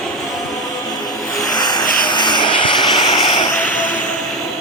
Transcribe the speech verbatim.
(no speech)